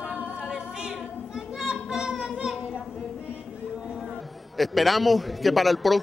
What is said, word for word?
Esperamos que para el próximo